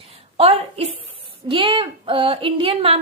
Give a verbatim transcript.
और इस ये इंडियन मैम